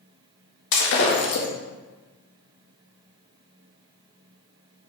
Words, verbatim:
(no speech)